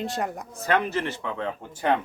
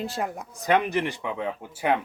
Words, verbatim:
ইনশাআল্লাহ। শ্যাম জিনিস পাবে আপু, শ্যাম।